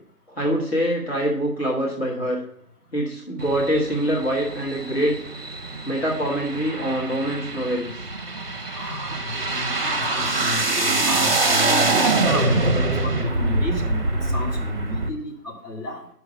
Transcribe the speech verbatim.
I would say try Book Lovers by her. It's got a similar vibe and a great meta commentary on romance novels. Recommendation. It sounds really up a lot.